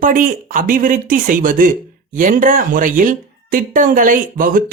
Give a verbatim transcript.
எப்படி அபிவிருத்தி செய்வது என்ற முறையில் திட்டங்களை வகுத்து